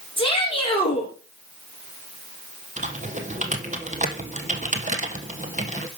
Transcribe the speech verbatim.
Damn you!